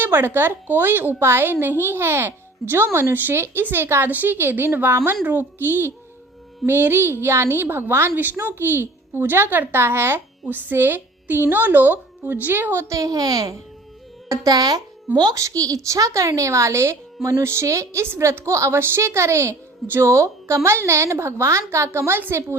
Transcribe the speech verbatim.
बढ़कर कोई उपाय नहीं है। जो मनुष्य इस एकादशी के दिन वामन रूप की मेरी यानी भगवान विष्णु की पूजा करता है उससे तीनों लोग पूज्य होते हैं। अतः मोक्ष की इच्छा करने वाले मनुष्य इस व्रत को अवश्य करें। जो कमल नयन भगवान का कमल से